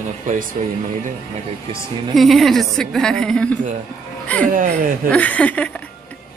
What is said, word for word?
In a place where you made it, like a casino. Yeah, just took that in.